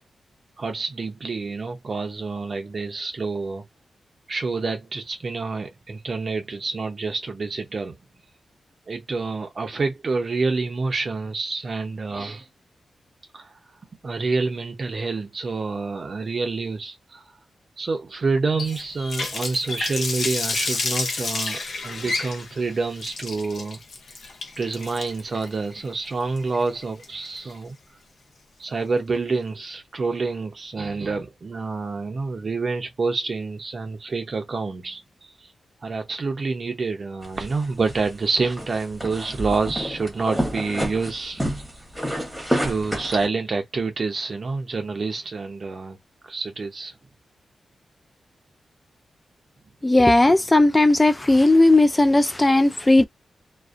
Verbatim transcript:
hurts deeply, you know, cause uh, like this slow show that it's been a internet, it's not just a digital, it uh, affect uh, real emotions and uh, uh, real mental health, so uh, real lives. So freedoms uh, on social media should not uh, become freedoms to determine others. So strong laws of so cyber buildings, trollings, and uh, uh, you know, revenge postings and fake accounts are absolutely needed, uh, you know, but at the same time those laws should not be used to silent activities, you know, journalists and uh, cities. Yes, sometimes I feel we misunderstand freedom